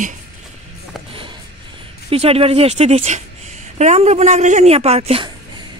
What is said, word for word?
पछाडिबाट चाहिँ यस्तै देख्छ राम्रो बनाएको रहेछ नि यहाँ पार्क।